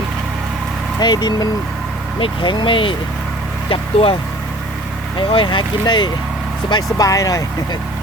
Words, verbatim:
ให้ดินมันไม่แข็งไม่จับตัวให้อ้อยหากินได้สบายๆหน่อย